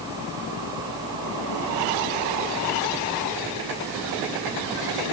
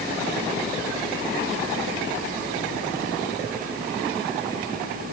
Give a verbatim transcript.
(no speech)